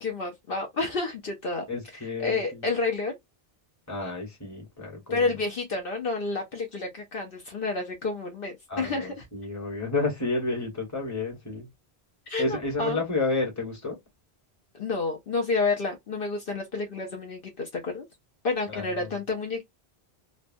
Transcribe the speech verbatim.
¿Qué más? Ah, yo toda. Es que... Eh, El Rey León. Ay, sí, claro, Pero el como... viejito, ¿no? No la película que acaban de estrenar hace como un mes. Ah, no, sí, obvio. No, sí, el viejito también, sí. Esa, esa me Ah, la fui a ver, ¿te gustó? no, no fui a verla. No me gustan las películas de muñequitos, ¿te acuerdas? Bueno, aunque no era Ah, tanto muñequito.